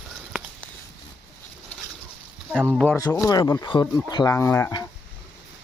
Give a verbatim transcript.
em bò số rồi mình phượt phlang lại